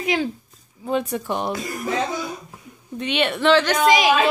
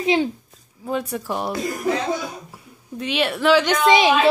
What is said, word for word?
What's it called? The, no, the same.